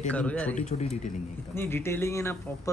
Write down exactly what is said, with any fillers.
छोटी छोटी डिटेलिंग है, इतनी डिटेलिंग है ना प्रॉपर।